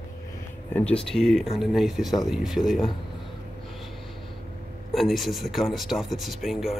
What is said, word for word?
and just here underneath this other uvulator. And this is the kind of stuff that's just been going